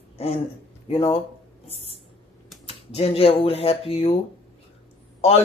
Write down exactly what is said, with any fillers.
And, you know, ginger will help you. All